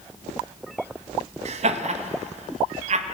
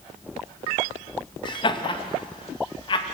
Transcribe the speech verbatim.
(no speech)